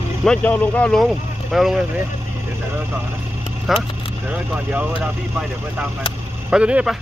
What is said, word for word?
ไม่จะเอาลงก็เอาลงไปเอาลงเลยนี่เดี๋ยวใส่รถก่อนนะฮะเดี๋ยวรถก่อนเดี๋ยวเวลาพี่ไปเดี๋ยวไปตามกันไปตัวนี้ไป